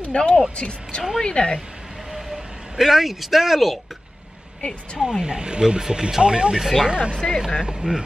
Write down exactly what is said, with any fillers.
Not, it's tiny. It ain't, it's there, look. It's tiny. It will be fucking tiny, oh, it'll be flat. Yeah, I see it there. Yeah.